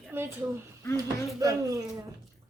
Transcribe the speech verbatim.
Me too. Mm-hmm.